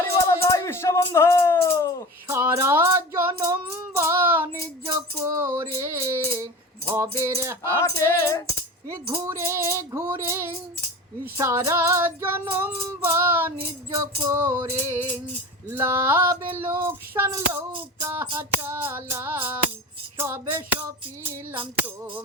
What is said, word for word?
বিশ্ববন্ধু সারা জনম বাণিজ্য করে ভবের হাটে ঘুরে ঘুরে সারা জনম বাণিজ্য করে লাভ লোকসান লৌকা চালান সবে সপিলাম তো